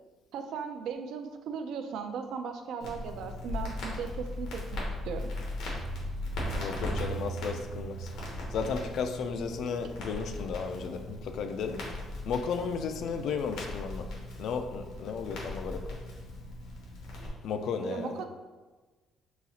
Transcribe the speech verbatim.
Ha sen benim canım sıkılır diyorsan da sen başka yerler gezersin. Ben müzeyi kesinlikle gitmek istiyorum. Yok yok canım, asla sıkılmaz. Zaten Picasso Müzesi'ni duymuştum daha önce de. Mutlaka gidelim. Moko'nun müzesini duymamıştım ama. Ne, o, ne oluyor tam olarak? Moko ne? Moko...